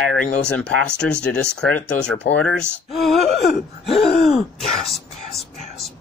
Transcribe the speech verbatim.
hiring those imposters to discredit those reporters? Gasp, gasp, gasp.